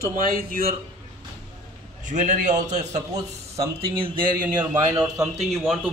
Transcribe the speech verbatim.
Customize your jewelry also. If suppose something is there in your mind or something you want to